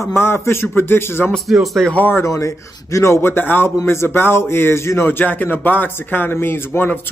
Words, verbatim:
My official predictions, I'm gonna still stay hard on it. You know, what the album is about is, you know, Jack in the Box. It kind of means one of two